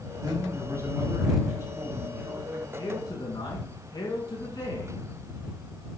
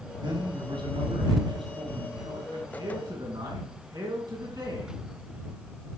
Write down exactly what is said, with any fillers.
Then there was another anxious moment. Hail to the night, hail to the day.